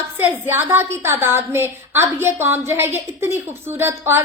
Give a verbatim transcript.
सबसे ज्यादा की तादाद में अब ये कौम जो है ये इतनी खूबसूरत और